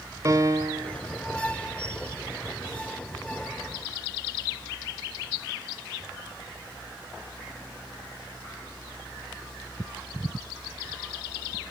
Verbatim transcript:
(no speech)